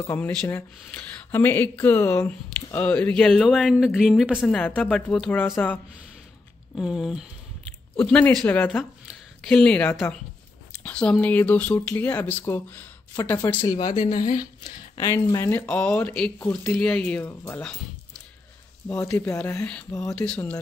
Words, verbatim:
Combination है। हमें एक येलो एंड ग्रीन भी पसंद आया था, बट वो थोड़ा सा um, उतना नहीं अच्छा लगा था, खिल नहीं रहा था। सो so, हमने ये दो सूट लिए, अब इसको फटाफट सिलवा देना है। एंड मैंने और एक कुर्ती लिया, ये वाला बहुत ही प्यारा है, बहुत ही सुंदर।